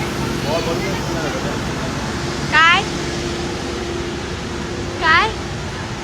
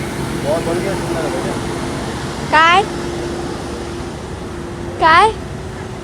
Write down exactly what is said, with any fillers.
काय काय